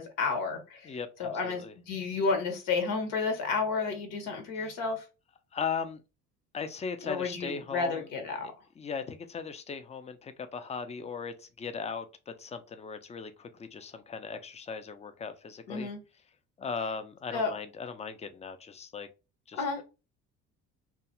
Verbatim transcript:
this hour. Yep, So I mean, absolutely. do you, you want to stay home for this hour that you do something for yourself, Um, I say it's or either would stay you rather home. get i- out? Yeah, I think it's either stay home and pick up a hobby, or it's get out, but something where it's really quickly just some kind of exercise or workout physically. hmm Um, I don't So, mind. I don't mind getting out. Just like just uh,